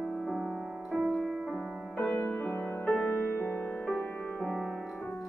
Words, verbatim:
(no speech)